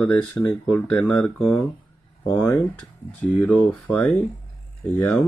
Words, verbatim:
acceleration equal to என்ன இருக்கும் zero point zero five m